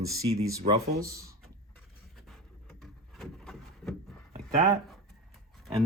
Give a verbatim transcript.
You can see these ruffles like that.